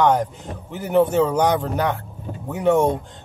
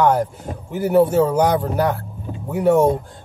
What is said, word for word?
live. We didn't know if they were live or not. We know